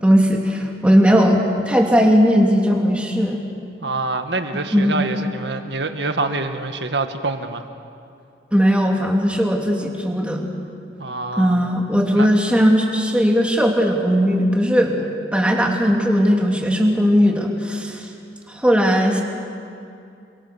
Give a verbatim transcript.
东西，我就没有太在意面积这回事。啊，那你的学校也嗯，是你们，你的你的房子也是你们学校提供的吗？没有，房子是我自己租的。啊，嗯，我租那的像是一个社会的公寓，不是本来打算住那种学生公寓的，后来